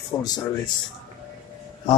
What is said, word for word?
for service.